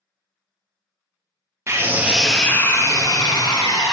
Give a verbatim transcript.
(no speech)